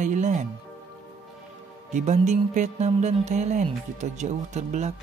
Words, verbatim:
Thailand. Dibanding Vietnam dan Thailand, kita jauh terbelakang.